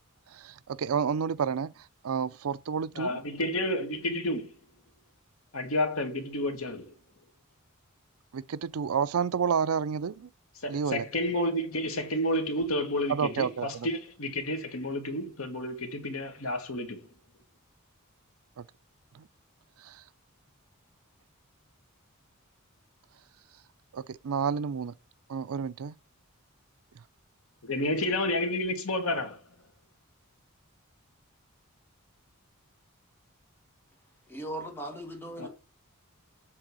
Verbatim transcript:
Okay, ഒന്നുകൂടി പറയണേ. Fourth ball two wicket wicket two അടിച്ചാൽ വിക്കറ്റ് ടു അടിച്ചാൽ വിക്കറ്റ് ടു. അവസാനത്തെ ബോൾ ആരാ ഇറങ്ങിയത്? Second ball wicket, second ball two, third ball wicket, first wicket, second ball two, third ball wicket, പിന്നെ last ball two. Okay, okay, നാലിന് മൂന്ന്. ഒരു minute, ചെയ്താൽ മതി. നെക്സ്റ്റ് ബോൾ ആരാണ്? ഈ ഓവറിൽ നാല് വിക്കറ്റ്